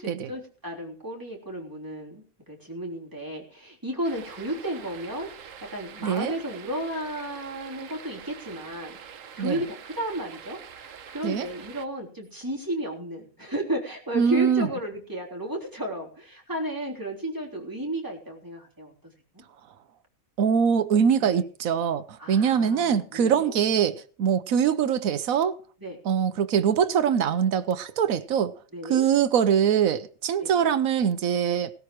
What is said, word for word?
네네. 뜻 따른 꼬리에 꼬리를 무는 그 질문인데 이거는 교육된 거면 약간 네. 마음에서 우러나는 것도 있겠지만 교육이 네. 더 크단 말이죠. 그런데 네. 이런 좀 진심이 없는 어 음. 교육적으로 이렇게 약간 로보트처럼 하는 그런 친절도 의미가 있다고 생각하세요? 어떠세요? 어 의미가 있죠. 아 왜냐하면은 그런 네. 게 뭐 교육으로 돼서 네. 어 그렇게 로봇처럼 나온다고 하더라도 네. 그거를 네. 친절함을 인제